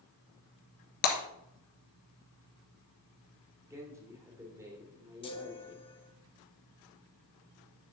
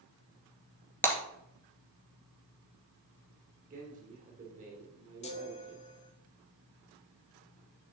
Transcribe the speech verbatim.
Genji had been made Mayaruki.